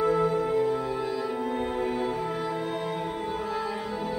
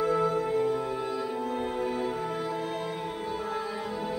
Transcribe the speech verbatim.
(no speech)